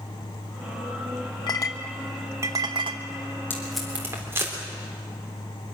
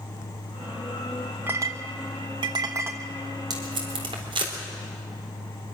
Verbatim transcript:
(no speech)